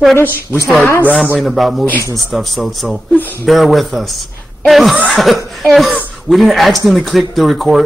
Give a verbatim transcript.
British we cast. start rambling about movies and stuff, so so bear with us. It's, it's we didn't accidentally click the record